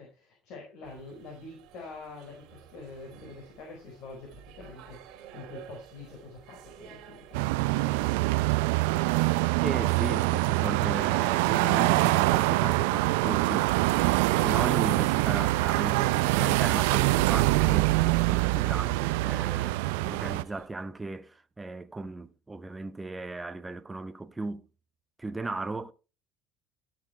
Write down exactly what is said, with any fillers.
Cioè la, la vita, la vita eh, universitaria si svolge praticamente in quel posto di cosa fa. Eh sì, noi l'università organizzati anche eh, con ovviamente a livello economico più, più denaro